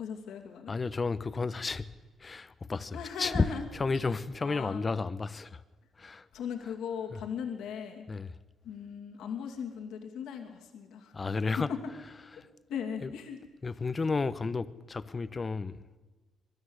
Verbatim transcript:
보셨어요 그거는? 아니요, 저는 그건 사실 못 봤어요. 평이 좀 평이 좀 안 좋아서 안 봤어요. 저는 그거 봤는데 네. 음, 안 보신 분들이 승자인 것 같습니다. 아 그래요? 네. 봉준호 감독 작품이 좀